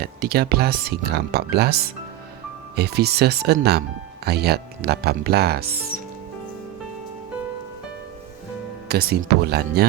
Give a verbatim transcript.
tiga belas hingga empat belas, Efesus enam ayat lapan belas. Kesimpulannya,